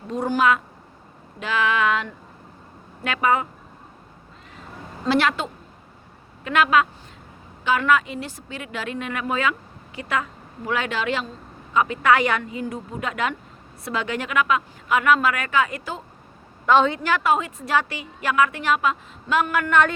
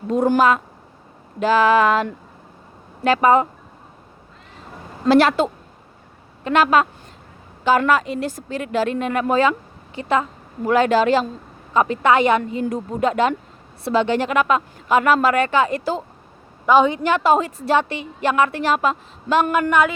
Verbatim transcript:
Burma dan Nepal menyatu. Kenapa? Karena ini spirit dari nenek moyang kita, mulai dari yang Kapitayan, Hindu, Buddha dan sebagainya. Kenapa? Karena mereka itu tauhidnya tauhid sejati, yang artinya apa? Mengenali